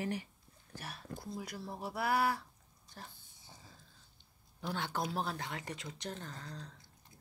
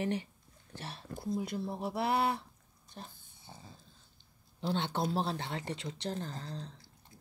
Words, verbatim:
얘네, 자 국물 좀 먹어봐. 자, 넌 아까 엄마가 나갈 때 줬잖아.